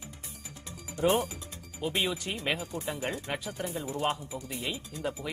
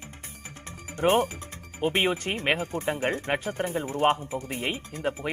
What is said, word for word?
row ஒபியூச்சி மேகக்கூட்டங்கள் நட்சத்திரங்கள் உருவாகும் பகுதியை இந்த புகை